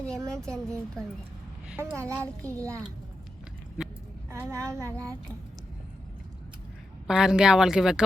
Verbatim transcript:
Ramen சேர்ந்து இருப்பாங்க. நல்லா இருக்கீங்களா? நான் நல்லா இருக்கேன். பாருங்க, அவளுக்கு வெக்க